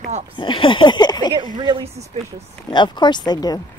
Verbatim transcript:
cops. They get really suspicious. Of course they do.